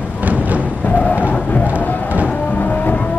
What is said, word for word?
(no speech)